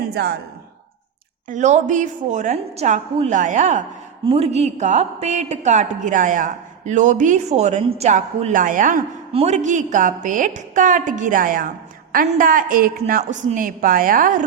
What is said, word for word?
जंजाल। लोभी फौरन चाकू लाया, मुर्गी का पेट काट गिराया। लोभी फौरन चाकू लाया, मुर्गी का पेट काट गिराया। अंडा एक ना उसने पाया,